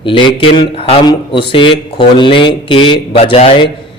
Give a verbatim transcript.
लेकिन हम उसे खोलने के बजाय